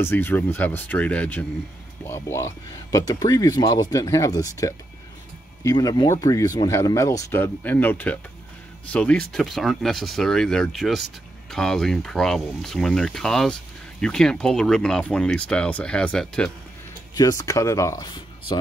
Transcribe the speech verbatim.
these ribbons have a straight edge and blah blah. But the previous models didn't have this tip. Even the more previous one had a metal stud and no tip. So these tips aren't necessary, they're just causing problems. When they're caused, you can't pull the ribbon off one of these styles that has that tip. Just cut it off.